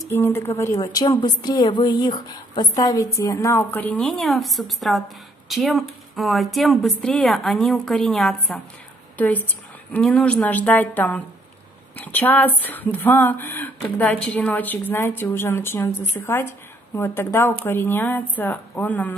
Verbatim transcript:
и не договорила. Чем быстрее вы их поставите на укоренение в субстрат, чем, тем быстрее они укоренятся. То есть не нужно ждать там час-два, когда череночек, знаете, уже начнет засыхать. Вот тогда укореняется он намного.